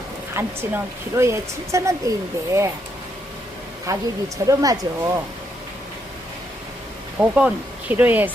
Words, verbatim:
한치는 키로에 칠천 원대인데 가격이 저렴하죠. 복은 키로에